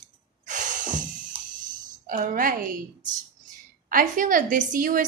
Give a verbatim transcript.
All right. I feel that the C O S